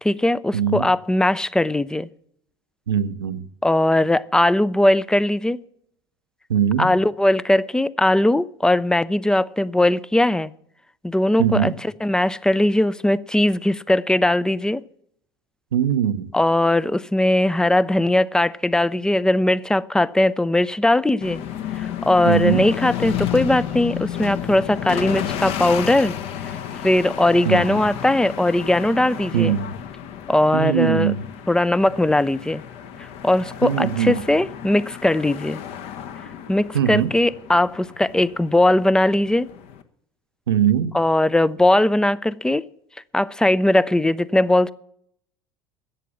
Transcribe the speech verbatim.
ठीक है, उसको हम्म आप मैश कर लीजिए। हम्म हम्म और आलू बॉईल कर लीजिए। हम्म आलू बॉईल करके आलू और मैगी जो आपने बॉईल किया है, दोनों को हम्म अच्छे से मैश कर लीजिए। उसमें चीज घिस करके डाल दीजिए। हम्म और उसमें हरा धनिया काट के डाल दीजिए। अगर मिर्च आप खाते हैं तो मिर्च डाल दीजिए, और हम्म नहीं खाते हैं तो कोई बात नहीं, उसमें आप थोड़ा सा काली मिर्च का पाउडर, फिर ऑरिगेनो आता है, ऑरिगेनो डाल दीजिए। हम्म और अ, हम्म थोड़ा नमक मिला लीजिए, और उसको अच्छे हम्म से मिक्स कर लीजिए। मिक्स हम्म करके आप उसका एक बॉल बना लीजिए। हम्म और बॉल बना करके आप साइड में रख लीजिए। जितने बॉल